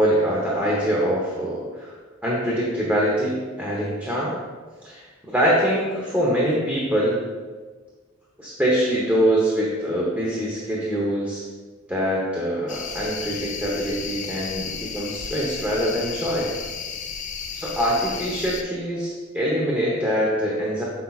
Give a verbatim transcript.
uh, the idea of uh, unpredictability adding charm. But I think for many people, especially those with uh, busy schedules, that uh, unpredictability can become stress rather than joy. So, artificial trees eliminate that uh, anxiety